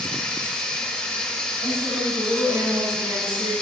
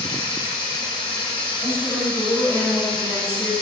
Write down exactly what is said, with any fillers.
Est-ce que vous pouvez euh, placer